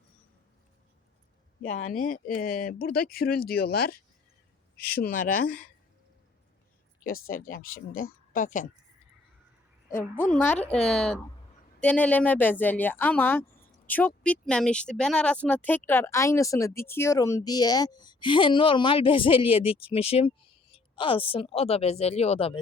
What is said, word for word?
Yani e, burada kürül diyorlar şunlara. Göstereceğim şimdi. Bakın. E, bunlar e, deneleme bezelye ama çok bitmemişti. Ben arasına tekrar aynısını dikiyorum diye normal bezelye dikmişim. Olsun, o da bezelye, o da bezelye.